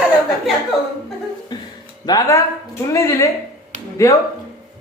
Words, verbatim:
दादा तुला नाही दिले देव